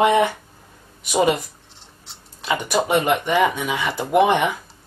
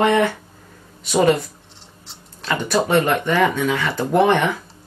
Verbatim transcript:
wire sort of at the top load like that, and then I had the wire